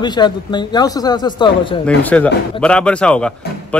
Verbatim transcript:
भी शायद उतना ही, या उससे सस्ता होगा शायद? नहीं, उससे बराबर सा होगा।